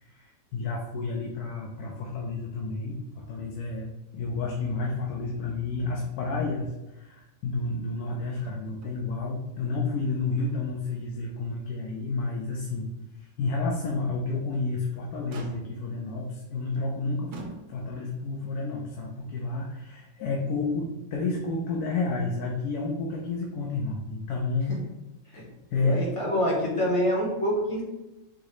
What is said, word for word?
Já fui ali para para Fortaleza também. Fortaleza é, eu gosto demais de Fortaleza. Para mim, as praias do, do Nordeste, cara, não tem igual. Eu não fui ainda no Rio, então não sei dizer como é que é aí, mas assim, em relação ao que eu conheço, Fortaleza e aqui Florianópolis, eu não troco nunca Fortaleza por Florianópolis, sabe? Porque lá é coco, três cocos por dez reais. Aqui é um coco é quinze conto, irmão. Então, Aí é, tá bom, aqui também é um pouco que